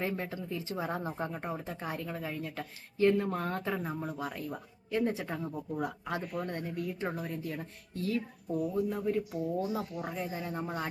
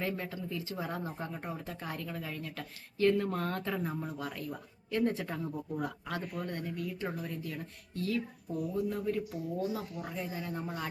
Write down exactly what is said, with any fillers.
എത്രയും പെട്ടെന്ന് തിരിച്ചു വരാൻ നോക്കാം കേട്ടോ, അവിടുത്തെ കാര്യങ്ങൾ കഴിഞ്ഞിട്ട് എന്ന് മാത്രം നമ്മൾ പറയുക, എന്ന് വെച്ചിട്ട് അങ്ങ് പൊക്കുക. അതുപോലെ തന്നെ വീട്ടിലുള്ളവരെന്ത് ചെയ്യണം, ഈ പോകുന്നവർ പോകുന്ന പുറകെ തന്നെ നമ്മൾ